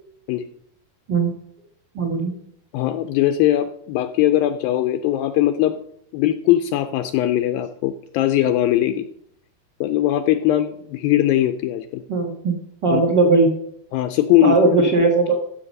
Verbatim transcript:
हाँ जी। हुँ। हाँ, बोलिए। हाँ, अब ज वैसे आप बाकी अगर आप जाओगे तो वहाँ पे मतलब बिल्कुल साफ़ आसमान मिलेगा आपको, ताज़ी हवा मिलेगी। मतलब वहाँ पे इतना भीड़ नहीं होती आजकल। हाँ, हुँ। हाँ, मतलब वही हाँ, सुकून हाँ, सुकून अगर है। शहर में तो